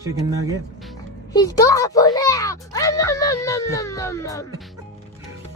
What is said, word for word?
Chicken nugget. He's got a apple now.